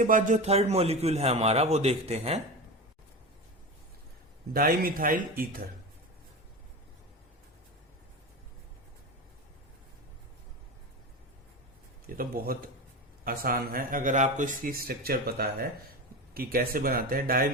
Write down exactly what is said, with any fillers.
के बाद जो थर्ड मॉलिक्यूल है हमारा वो देखते हैं, डाइमिथाइल ईथर। ये तो बहुत आसान है, अगर आपको इसकी स्ट्रक्चर पता है कि कैसे बनाते हैं। डाई